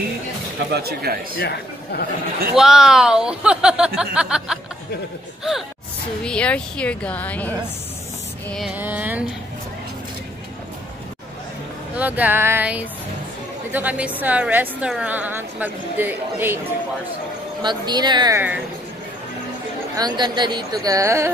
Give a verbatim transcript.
How about you guys? Yeah. Wow. So we are here, guys, and hello guys. Dito kami sa restaurant mag-date, mag-dinner. Ang ganda dito, guys.